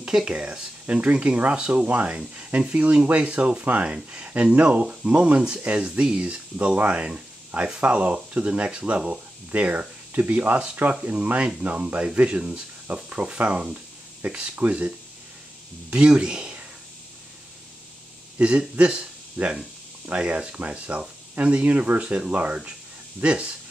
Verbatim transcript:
kick-ass and drinking Rosso wine and feeling way so fine. And no, moments as these, the line, I follow to the next level, there, to be awestruck and mind-numb by visions of profound, exquisite beauty. Is it this, then, I ask myself, and the universe at large, this